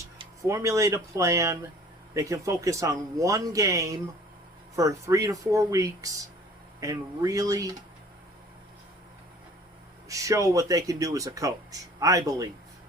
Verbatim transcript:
formulate a plan. They can focus on one game for three to four weeks and really show what they can do as a coach, I believe.